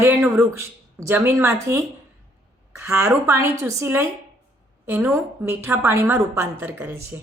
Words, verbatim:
નારિયેળનું વૃક્ષ જમીનમાંથી ખારું પાણી ચૂસી લઈ એનું મીઠા પાણીમાં રૂપાંતર કરે છે.